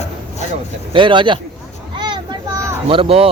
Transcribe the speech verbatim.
ए राजा मरबो